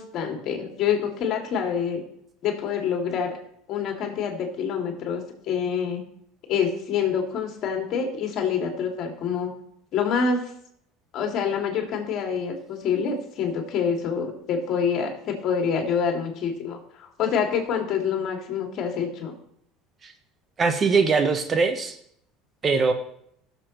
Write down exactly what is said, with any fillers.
Bastante. Yo digo que la clave de poder lograr una cantidad de kilómetros eh, es siendo constante y salir a trotar como lo más, o sea, la mayor cantidad de días posible. Siento que eso te podía, te podría ayudar muchísimo. O sea, que ¿cuánto es lo máximo que has hecho? Casi llegué a los tres, pero